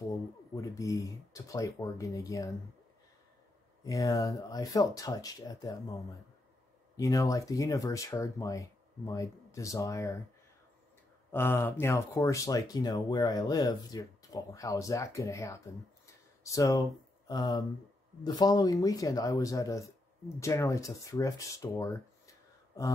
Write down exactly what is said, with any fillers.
or would it be to play organ again? And I felt touched at that moment. You know, like the universe heard my my desire. Uh, now, of course, like, you know, where I live, well, how is that going to happen? So um, the following weekend, I was at a, generally it's a thrift store,